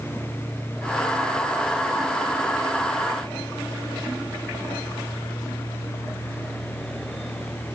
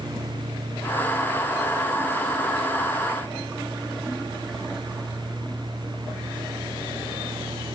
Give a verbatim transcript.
(no speech)